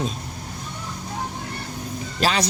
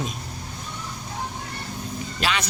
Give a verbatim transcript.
Yang